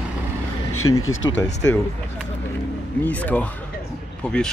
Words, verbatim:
Silnik jest tutaj, z tyłu. Nisko. Powierzchnia.